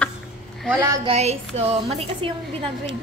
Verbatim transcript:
Wala guys. So, mali kasi yung binagrade